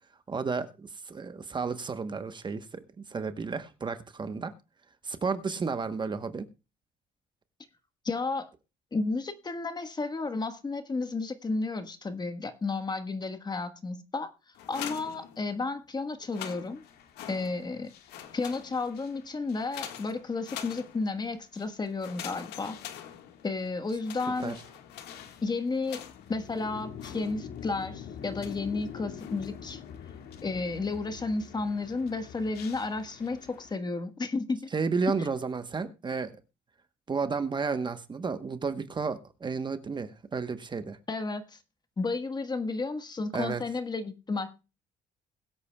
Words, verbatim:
O da s- sağlık sorunları şeyi se- sebebiyle bıraktık onu da. Spor dışında var mı böyle hobin? Ya müzik dinlemeyi seviyorum. Aslında hepimiz müzik dinliyoruz tabii ge- normal gündelik hayatımızda. Ama e, ben piyano çalıyorum. E, piyano çaldığım için de böyle klasik müzik dinlemeyi ekstra seviyorum galiba. E, o Süper. yüzden yeni mesela piyanistler ya da yeni klasik müzik e, ile uğraşan insanların bestelerini araştırmayı çok seviyorum. Şey biliyordur o zaman sen. E, bu adam bayağı ünlü aslında da. Ludovico Einaudi mi? Öyle bir şeydi. Evet. Bayılırım biliyor musun? Evet. Konserine bile gittim.